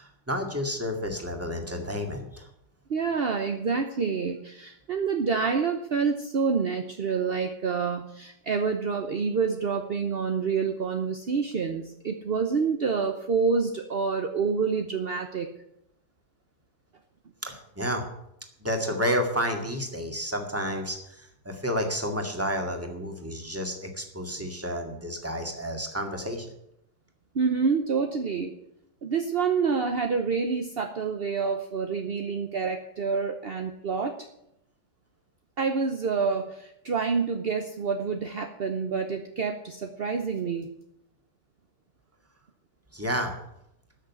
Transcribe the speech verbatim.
not just surface level entertainment. Yeah, exactly. And the dialogue felt so natural, like uh, ever drop, eavesdropping on real conversations. It wasn't uh, forced or overly dramatic. Yeah, that's a rare find these days. Sometimes I feel like so much dialogue in movies just exposition disguised as conversation. Mm-hmm, totally. This one uh, had a really subtle way of uh, revealing character and plot. I was uh, trying to guess what would happen, but it kept surprising me. Yeah,